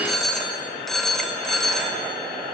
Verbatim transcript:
(no speech)